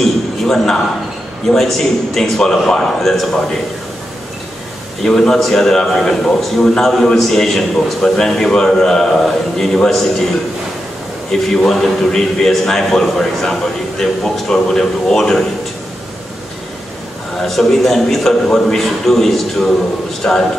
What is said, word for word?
Even now, you might see things fall apart, that's about it. You will not see other African books. You will, now you will see Asian books, but when we were uh, in the university, if you wanted to read V S Naipaul, for example, the bookstore would have to order it. Uh, so we then we thought what we should do is to start